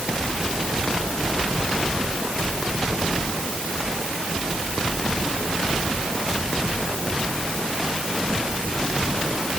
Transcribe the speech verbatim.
(no speech)